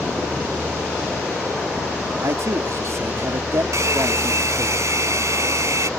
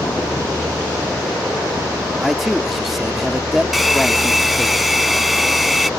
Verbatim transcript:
I too, as you said, have a debt of gratitude to pay.